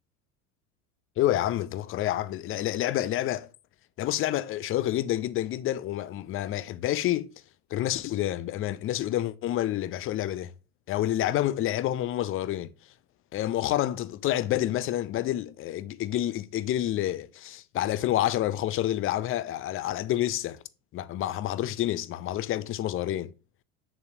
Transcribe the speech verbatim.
ايوه يا عم، انت فكر ايه يا عم؟ لا- لا- لعبه لعبه لا بص، لعبه شيقه جدا جدا جدا، وما ما, ما يحبهاش غير الناس القدام. بامان الناس القدام هم اللي بيعشقوا اللعبه دي، او اللي لعبها اللي لعبها هم هم صغيرين. آه، مؤخرا طلعت بدل مثلا، بدل آه، الجيل الجيل اللي بعد ألفين وعشرة ألفين وخمستاشر دي اللي بيلعبها على على قدهم لسه ما ما ما حضروش تنس، ما ما حضروش لعبه تنس وهم صغيرين.